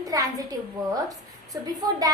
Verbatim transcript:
intransitive verbs. So before that